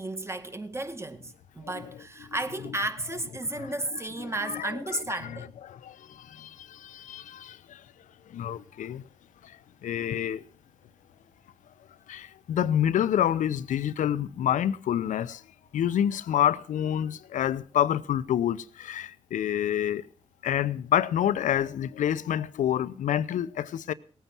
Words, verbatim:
feels like intelligence, but I think access isn't the same as understanding. Okay. Eh, the middle ground is digital mindfulness, using smartphones as powerful tools, eh, and but not as replacement for mental exercise.